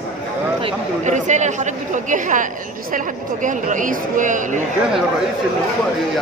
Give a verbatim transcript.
طيب الرساله اللي حضرتك بتوجهها الرساله اللي حضرتك بتوجهها للرئيس و... بنوجهها للرئيس ان هو